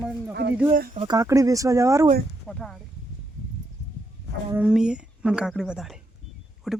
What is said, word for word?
દીધું હે હવે કાકડી વેચવા જવાનું હોય. મમ્મીએ મને કાકડી વધારે